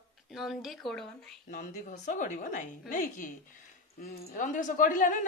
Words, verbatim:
नंदी गोड़ नहीं नंदी घोष गड़ब नहीं नहीं कि नंदी घोष गड़ला ना